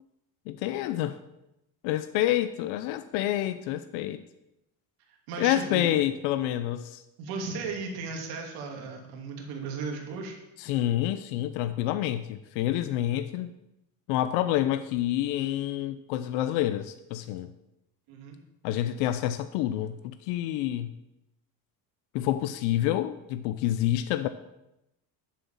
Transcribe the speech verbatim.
Entendo. Eu respeito, eu respeito, respeito. Eu Mas assim, respeito, pelo menos. você aí tem acesso a, a muita comida brasileira de boas? Sim, sim, tranquilamente. Felizmente, não há problema aqui em coisas brasileiras. Tipo assim, Uhum. a gente tem acesso a tudo. Tudo que, que for possível, tipo, que exista.